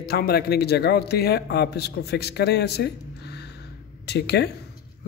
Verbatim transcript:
Thumb रखने की जगह होती है, आप इसको फिक्स करें ऐसे, ठीक है।